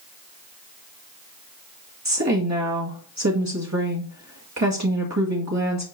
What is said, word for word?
"Say now," said Missus Vrain, casting an approving glance